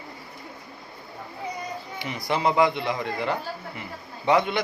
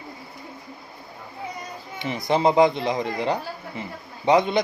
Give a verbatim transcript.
हम्म सम बाजूला हो रे जरा. हम्म बाजूला